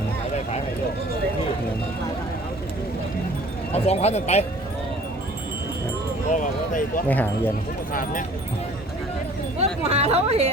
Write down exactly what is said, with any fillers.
ขายได้ขายให้ด้วยเอาสองพันไปไม่ห่างเย็นผมก็ถามเนี่ยเมื่อกูหาเขาเห็น